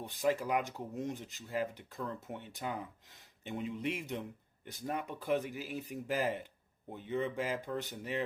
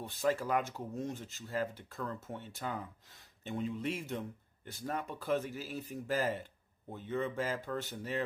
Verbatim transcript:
psychological wounds that you have at the current point in time. And when you leave them, it's not because they did anything bad or you're a bad person. They're